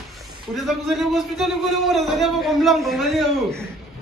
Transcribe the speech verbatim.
Udah tak usah di hospital, gue udah mau rasanya apa kombelang dong aja.